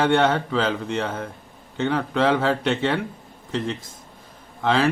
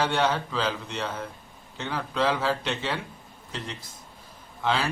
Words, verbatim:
दिया है ट्वेल्व दिया है, ठीक है ना। ट्वेल्व है टेकन फिजिक्स एंड